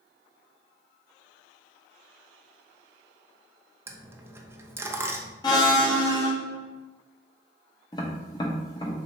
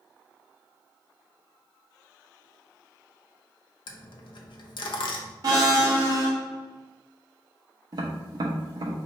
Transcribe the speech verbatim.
(no speech)